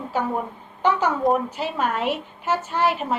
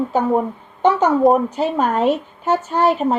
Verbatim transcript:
กังวลต้องกังวลใช่ไหมถ้าใช่ทำไม